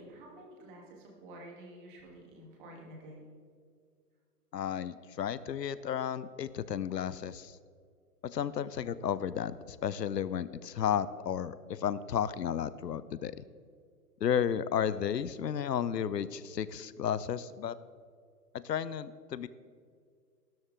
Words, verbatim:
How many glasses of water do you usually aim for in a day? I try to hit around eight to ten glasses, but sometimes I get over that, especially when it's hot or if I'm talking a lot throughout the day. There are days when I only reach six glasses, but I try not to be